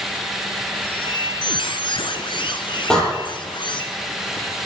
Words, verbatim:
(no speech)